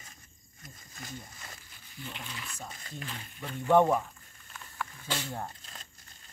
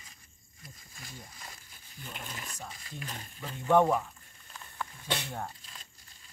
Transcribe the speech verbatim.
Itu dia, dia orang besar, tinggi, berwibawa. Saya enggak.